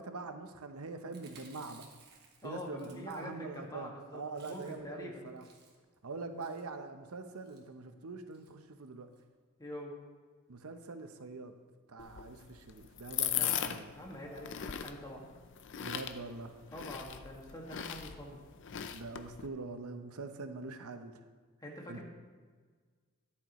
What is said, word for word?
بقى على النسخه اللي هي فاهم متجمعه بقى. اه في حاجات متجمعه بالظبط. اه لا ده جامد قوي الصراحه. هقول لك بقى ايه على المسلسل انت ما شفتوش لازم تخش تشوفه دلوقتي. ايه هو؟ مسلسل الصياد بتاع يوسف الشريف. ده بقى يا عم هي دي طبعا. بجد والله. طبعا ده مسلسل حلو ده اسطوره والله، مسلسل ملوش حل. انت فاكر